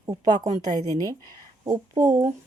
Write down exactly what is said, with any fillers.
ಉಪ್ಪು ಹಾಕ್ಕೊತಾ ಇದ್ದೀನಿ. ಉಪ್ಪು